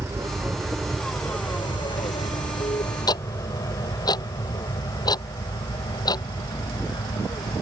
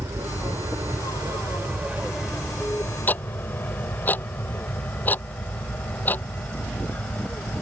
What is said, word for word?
(no speech)